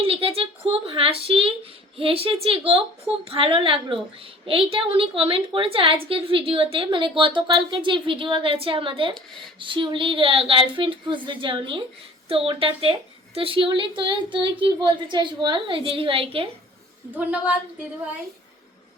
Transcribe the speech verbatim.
লিখেছে খুব হাসি হেসেছি গো, খুব ভালো লাগলো। এইটা উনি কমেন্ট করেছে আজকের ভিডিওতে, মানে গতকালকে যে ভিডিও গেছে আমাদের শিউলির গার্লফ্রেন্ড খুঁজতে যাও নিয়ে, তো ওটাতে। তো শিউলি তুই তুই কি বলতে চাস বল ওই দিদিভাইকে? ধন্যবাদ দিদিভাই।